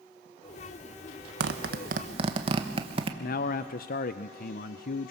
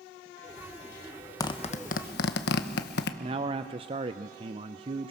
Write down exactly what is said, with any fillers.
An hour after starting, we came on huge